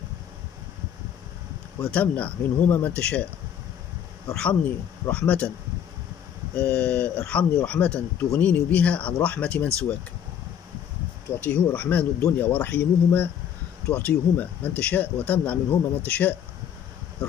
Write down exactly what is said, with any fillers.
وتمنع منهما من تشاء. ارحمني رحمة ارحمني رحمة تغنيني بها عن رحمة من سواك. تعطيه رحمن الدنيا ورحيمهما، تعطيهما من تشاء وتمنع منهما من تشاء.